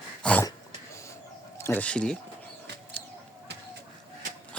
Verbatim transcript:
এটা সিঁড়ি।